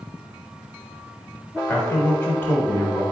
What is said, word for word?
After a little talking involved